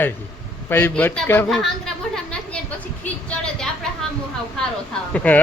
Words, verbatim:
પછી બટકા પછી ખીચ ચડે તે આપણે હામું હાવ ખારો થાવ